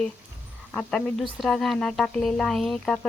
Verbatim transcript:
आता मी दुसरा घाणा टाकलेला आहे. एका